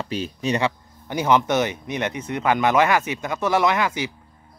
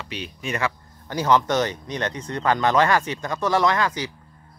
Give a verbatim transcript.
ปีนี่นะครับอันนี้หอมเตยนี่แหละที่ซื้อพันมาร้อยห้าสิบนะครับต้นละร้อยห้าสิบ